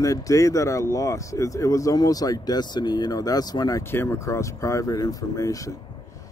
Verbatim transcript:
The day that I lost, it, it was almost like destiny, you know, that's when I came across private information.